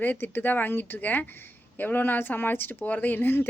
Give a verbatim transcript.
ஒரே திட்டு தான் வாங்கிட்டு இருக்கேன். எவ்வளோ நாள் சமாளிச்சுட்டு போகிறது என்னன்னு